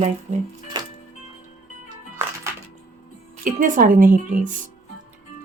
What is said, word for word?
Life में। इतने सारे नहीं प्लीज़।